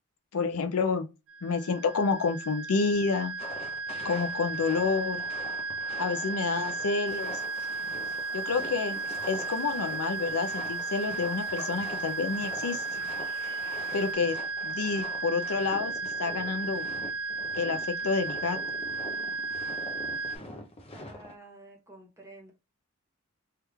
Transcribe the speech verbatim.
Por ejemplo, me siento como confundida, como con dolor, a veces me dan celos. Yo creo que es como normal, ¿verdad? Sentir celos de una persona que tal vez ni existe, pero que di, por otro lado se está ganando el afecto de mi gato. Ah, comprendo.